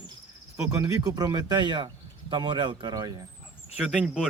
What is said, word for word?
Споконвіку Прометея та морел карає. Щодень Божий